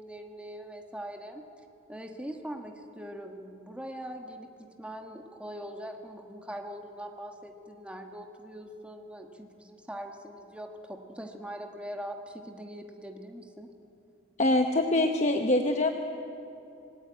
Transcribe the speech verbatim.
vesaire. Ee, şeyi sormak istiyorum. Buraya gelip gitmen kolay olacak mı? Bugün kaybolduğundan bahsettin. Nerede oturuyorsun? Çünkü bizim servisimiz yok. Toplu taşımayla buraya rahat bir şekilde gelip gidebilir misin? Ee, tabii ki gelirim.